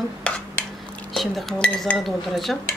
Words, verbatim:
Şimdi kavanozlara dolduracağım.